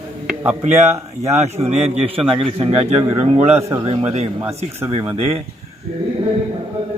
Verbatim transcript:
आपल्या या शिवनेर ज्येष्ठ नागरिक संघाच्या विरंगुळा सभेमध्ये मासिक सभेमध्ये